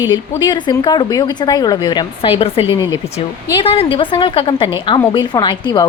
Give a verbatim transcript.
മൊബൈലിൽ പുതിയൊരു SIM card ഉപയോഗിച്ചതായുള്ള വിവരം സൈബർ സെല്ലിന് ലഭിച്ചു. ഏതാനും ദിവസങ്ങൾക്കകം തന്നെ ആ മൊബൈൽ ഫോൺ ആക്റ്റീവ് ആവും